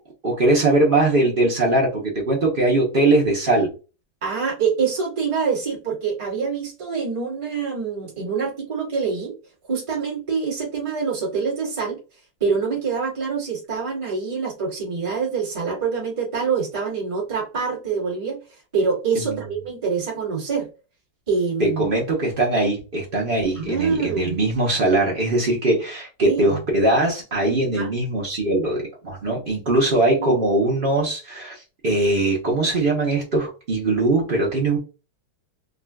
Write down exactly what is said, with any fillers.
¿O querés saber más del, del salar? Porque te cuento que hay hoteles de sal. Ah, e- eso te iba a decir, porque había visto en una, mm, en un artículo que leí justamente ese tema de los hoteles de sal, pero no me quedaba claro si estaban ahí en las proximidades del salar propiamente tal o estaban en otra parte de Bolivia, pero eso también me interesa conocer. Te Em, comento que están ahí, están ahí, en el, en el ah, mismo salar. Es decir, que, que te sí, hospedás ahí en el ah, mismo cielo, digamos, ¿no? Incluso hay como unos, eh, ¿cómo se llaman estos iglús? Pero tiene un